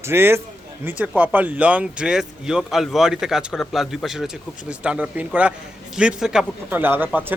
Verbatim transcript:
Dress নিচে copper long dress, ইয়োক all বডিতে কাজ করা, প্লাস দুই পাশে রয়েছে খুব সুন্দর স্ট্যান্ডার্ড প্রিন্ট করা। স্লিপসের কাপড় টোটালি আলাদা পাচ্ছেন।